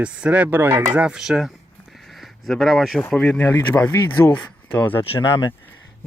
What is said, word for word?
Srebro jak zawsze. Zebrała się odpowiednia liczba widzów, to zaczynamy.